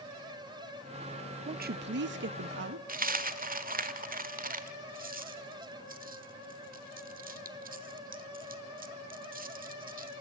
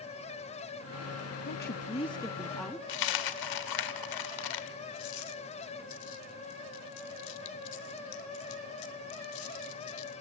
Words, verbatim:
Won't you please get them out?